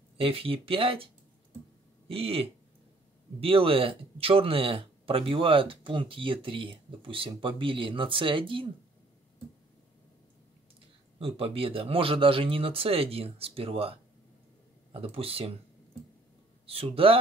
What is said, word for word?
эф е пять, и белые, черные пробивают пункт е три. Допустим, побили на це один. Ну и победа. Может даже не на це один сперва, а допустим сюда.